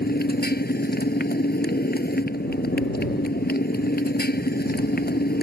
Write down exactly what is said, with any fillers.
(no speech)